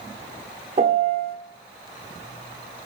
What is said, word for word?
(no speech)